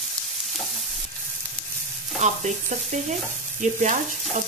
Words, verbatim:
आप देख सकते हैं ये प्याज अब